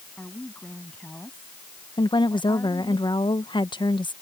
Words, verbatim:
Are we growing callous? And when it was over and Raoul had turned his